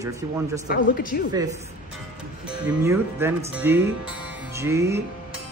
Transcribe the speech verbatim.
If you want just a oh, look at you. Fifth, you mute, then it's D, G,